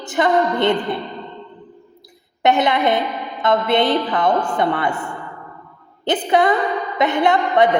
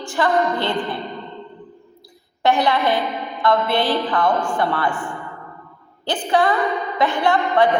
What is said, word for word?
छह भेद हैं। पहला है अव्ययी भाव समास। इसका पहला पद